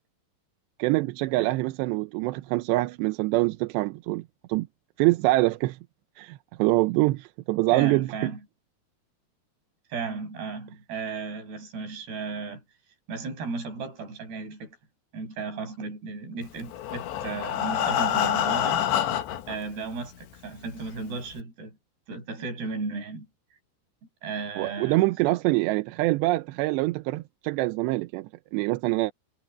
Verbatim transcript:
كأنك بتشجع الأهلي مثلا وتقوم واخد خمسة واحد من سان داونز وتطلع من البطولة. طب فين السعادة في كده؟ هبقى مبدون، هبقى زعلان فعلا جدا. فعلا فعلا اه, آه بس مش آه بس انت مش هتبطل تشجع، دي الفكرة. انت خلاص بت بت بت, بت آه، مرتبط بالوضع آه ده ماسكك، ف- فانت ما تقدرش ت- ت- تفر منه يعني. و- وده آه ممكن أصلا يعني، تخيل بقى، تخيل لو أنت قررت تشجع الزمالك يعني، تخ- يعني مثلا أنا